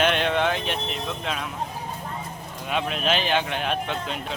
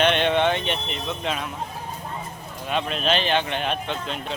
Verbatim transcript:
ત્યારે હવે આવી ગયા છે બગદાણામાં. આપણે જઈએ આગળ હાથ પગ ધોઈને